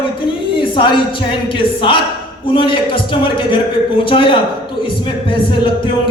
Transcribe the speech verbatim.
इतनी सारी चैन के साथ उन्होंने कस्टमर के घर पे पहुंचाया, तो इसमें पैसे लगते होंगे।